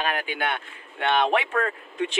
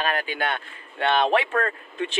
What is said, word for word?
natin na, na wiper to check